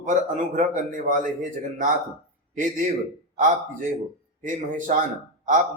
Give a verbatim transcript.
पर अनुग्रह करने वाले हे जगन्नाथ, हे देव आपकी जय हो। हे महेशान आप